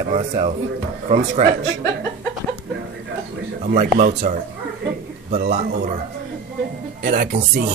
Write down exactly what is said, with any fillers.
myself from scratch. I'm like Mozart, but a lot older, and I can see